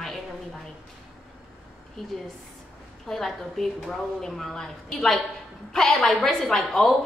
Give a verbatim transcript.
And then we like, he just played like a big role in my life. He like, like versus like old